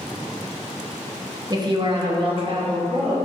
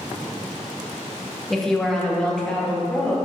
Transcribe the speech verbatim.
If you are on a well-traveled road,